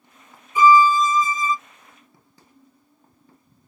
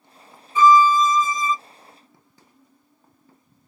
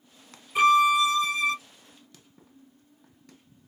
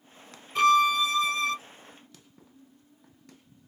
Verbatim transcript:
(no speech)